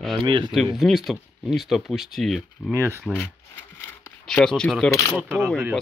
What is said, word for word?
А, местные. Ты вниз-то вниз-то опусти. Местные. Сейчас чисто распаковываем.